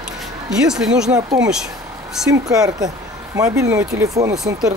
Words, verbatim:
Если нужна помощь сим-карты, мобильного телефона с интернетом,